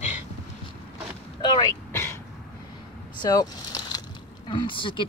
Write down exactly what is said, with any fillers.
All right. So let's just get